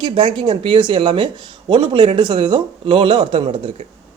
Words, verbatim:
Banking and BSc எல்லாமே ஒன்று புள்ளி ரெண்டு சதவீதம் லோவில் வர்த்தகம் நடந்திருக்கு.